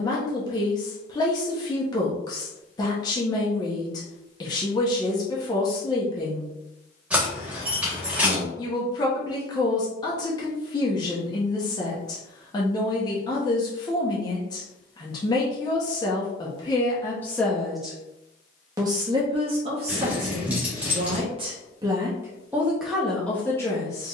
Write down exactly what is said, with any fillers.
mantelpiece, place a few books that she may read if she wishes before sleeping. You will probably cause utter confusion in the set, annoy the others forming it, and make yourself appear absurd. For slippers of satin, white, black, or the colour of the dress.